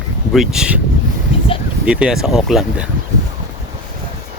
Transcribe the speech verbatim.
Bridge. Dito yan sa Auckland.